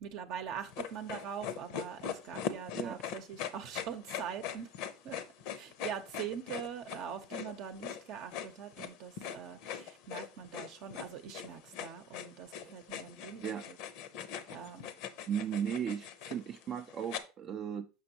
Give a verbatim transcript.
Mittlerweile achtet man darauf, aber es gab ja tatsächlich auch schon Zeiten, Jahrzehnte, auf die man da nicht geachtet hat. Und das äh, merkt man da schon. Also ich merke es da und das gefällt mir dann nicht. Ja. Ja. Nee, ich, find, ich mag auch äh,